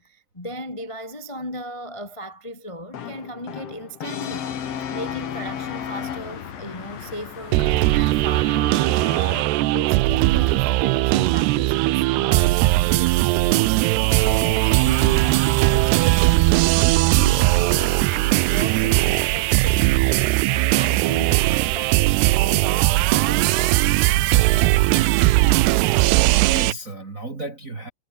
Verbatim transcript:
Then devices on the uh, factory floor can communicate instantly, making production faster, you know, safer and far. This technology makes factories much more efficient and sustainable. Automation also reduces workers' stress and increases productivity. Yes, uh, now that you have